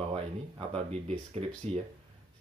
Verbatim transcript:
bawah ini atau di deskripsi ya.